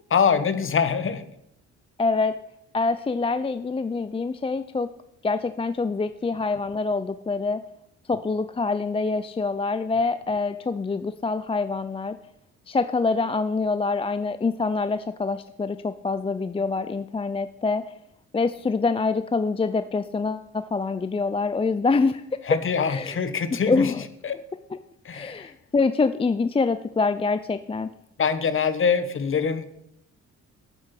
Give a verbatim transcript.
A! Ne güzel. Evet, eee, fillerle ilgili bildiğim şey çok gerçekten çok zeki hayvanlar oldukları, topluluk hâlinde yaşıyorlar ve, eee, çok duygusal hayvanlar. Şakaları anlıyorlar, aynı insanlarla şakalaştıkları çok fazla video var internette ve sürüden ayrı kalınca depresyona falan giriyorlar. O yüzden Hadi ya, kö kötüymüş. Evet, çok ilginç yaratıklar gerçekten. Ben genelde fillerin